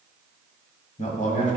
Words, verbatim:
Ja, war